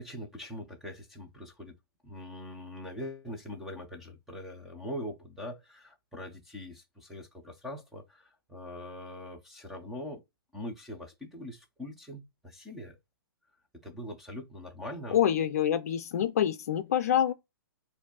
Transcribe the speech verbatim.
Причина, почему такая система происходит, м, наверно, если мы говорим, опять же, про мой опыт, да, про детей из постсоветского пространства, э, всё равно мы все воспитывались в культе насилия. Это было абсолютно нормально. Ой ой ой, объясни, поясни, пожалуй.